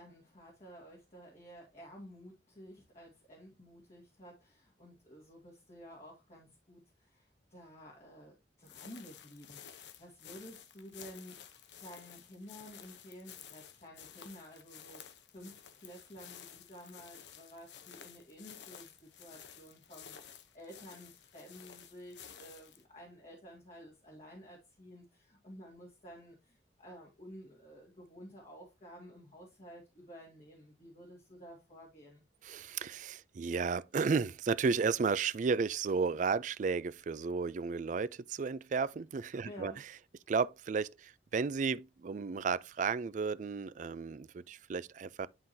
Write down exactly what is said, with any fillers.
dein Vater euch da eher ermutigt als entmutigt hat. Und äh, so bist du ja auch ganz gut da äh, dran geblieben. Was würdest du denn kleinen Kindern empfehlen, als kleine Kinder, also so Fünftklässlern, wie du damals warst, die in eine ähnliche Situation kommen? Eltern trennen sich, äh, ein Elternteil ist alleinerziehend und man muss dann äh, ungewohnte Aufgaben im Haushalt übernehmen. Wie würdest du da vorgehen? Ja, ist natürlich erstmal schwierig, so Ratschläge für so junge Leute zu entwerfen. Aber Ja, ich glaube vielleicht, wenn sie um Rat fragen würden, ähm, würde ich vielleicht einfach